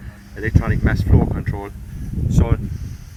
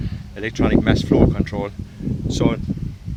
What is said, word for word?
electronic mass flow control. So